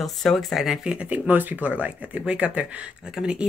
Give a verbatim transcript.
so excited. I, feel, I think most people are like that. They wake up, they're like, I'm going to eat